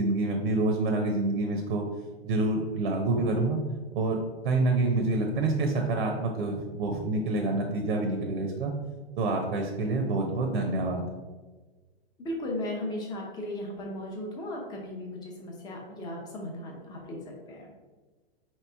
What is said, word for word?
ज़िंदगी में, अपनी रोज़मर्रा की ज़िंदगी में इसको ज़रूर लागू भी करूँगा और कहीं न कहीं मुझे लगता है ना इसके सकारात्मक वो निकलेगा, नतीजा भी निकलेगा इसका। तो आपका इसके लिए बहुत-बहुत धन्यवाद। बिल्कुल, मैं हमेशा आपके लिए यहाँ पर मौजूद हूँ, आप कभी भी मुझे समस्या या समाधान आप ले सकते हैं।